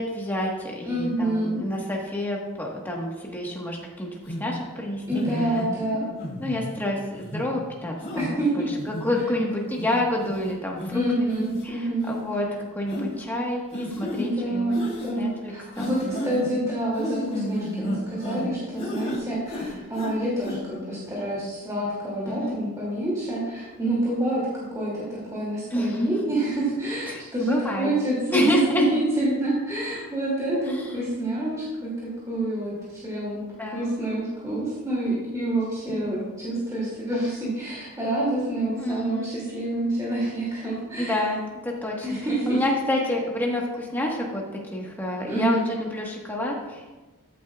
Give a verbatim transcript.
взять и там Мгм. на софе п там себе еще, может, каких-нибудь вкусняшек принести. Да, да. Ну, я стараюсь здорово питаться, там больше какой какую-нибудь ягоду или там фрукты, Мгм, а, мгм. вот, какой-нибудь чай и смотреть Да, что-нибудь да. "Нетфликс" А там. вот, кстати, да, вы за вкусняшки вот сказали, что, знаете, а, я тоже как бы стараюсь сладкого, да, Мгм. там поменьше, но бывает какое-то такое настроение, что вот Бывает. хочется действительно вот эту вкусняшку такую вот прям Да. вкусную-вкусную, и вообще вот чувствуешь себя очень радостным, самым Мгм. счастливым человеком. Да, это точно. У меня, кстати, время вкусняшек вот таких, э, я Мгм. очень люблю шоколад.